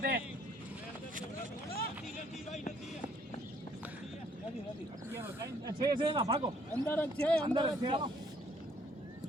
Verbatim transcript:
છે છે ના ભાગો અંદર જ છે અંદર જ છે